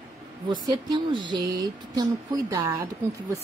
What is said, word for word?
Você tendo jeito, tendo cuidado com o que você